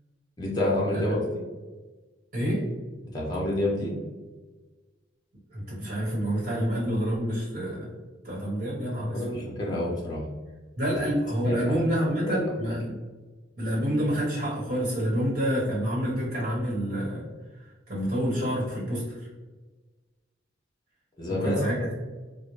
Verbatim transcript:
بتاعت عمرو دياب آه، قصدي. ايه؟ بتاعت عمرو دياب دي. انت مش عارف ان اغنية علي بقلب غرام مش آه، بتاعت عمرو دياب؟ يا نهار انا مش اسود. فاكرها قوي بصراحه. ده الألب... هو هي الالبوم ده عامة حاجات عمرو ما... دياب. الالبوم ده ما خدش حقه خالص. الالبوم ده كان عمرو دياب كان عامل آه، كان مطول شعره في البوستر. وكان زمان. ساعتها